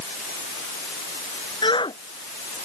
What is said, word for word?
(no speech)